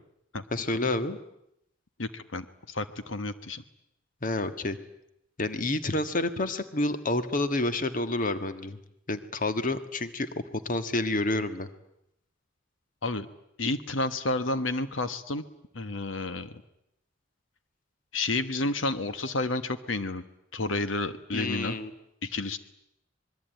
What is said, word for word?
Ha söyle abi. Yok yok, ben farklı konuya atlayacağım. Ha okey. Yani iyi transfer yaparsak bu yıl Avrupa'da da başarılı olurlar bence. Yani kadro çünkü o potansiyeli görüyorum ben. Abi, iyi transferden benim kastım eee şeyi bizim şu an orta sahayı ben çok beğeniyorum. Torreira, Lemina Hmm. ikilisi.